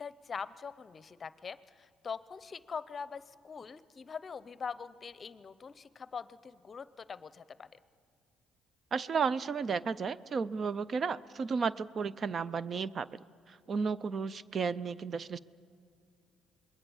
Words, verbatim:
তার চাপ যখন বেশি থাকে, তখন শিক্ষকরা বা স্কুল কিভাবে অভিভাবকদের এই নতুন শিক্ষা পদ্ধতির গুরুত্বটা বোঝাতে পারে? আসলে অনেক সময় দেখা যায় যে অভিভাবকেরা শুধুমাত্র পরীক্ষার নাম্বার নিয়েই ভাবেন, অন্য কোনো জ্ঞান নিয়ে কিন্তু আসলে